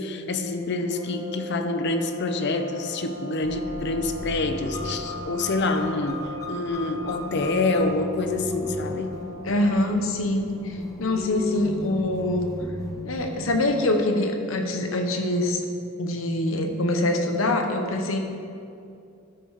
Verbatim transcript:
essas empresas que, que fazem grandes projetos, tipo grande, grandes prédios, ou sei lá, um, um hotel, ou coisa assim, sabe? Aham, sim. Não, sim, sim. O... É, sabia que eu queria, antes, antes de começar a estudar, eu pensei